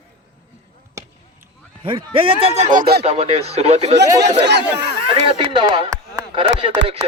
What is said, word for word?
सुरुवातीला आणि या तीन धावा खराब क्षेत्ररक्षक